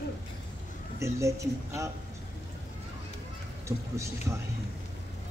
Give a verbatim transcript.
they let him up to crucify him.